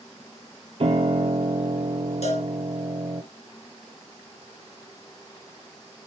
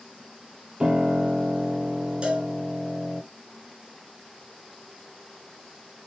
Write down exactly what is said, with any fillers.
(no speech)